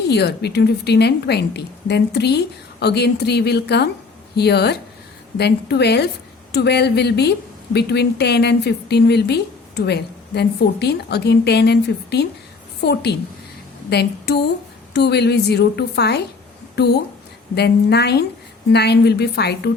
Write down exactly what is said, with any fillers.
here between fifteen and twenty. Then three, again three will come here. Then twelve, twelve will be between ten and fifteen will be twelve. Then fourteen, again ten and fifteen, fourteen. Then two, two will be zero to five, two. Then nine, nine will be five to